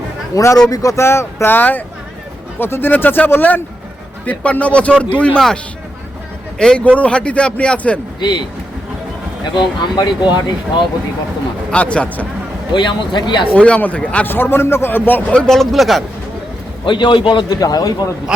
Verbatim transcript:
ওনার অভিজ্ঞতা প্রায় কতদিনের চাচা বললেন? তিপ্পান্ন বছর দুই মাস এই গরুর হাটিতে আপনি আছেন? জি, এবং আমবাড়ি গুয়াহাটির সভাপতি বর্তমান। আচ্ছা আচ্ছা, ওই আমল থেকেই আছে। ওই আমল থেকে। আর সর্বনিম্ন ওই বলদগুলো কার? ওই যে ওই বলদ দুটো হয়, ওই বলদ।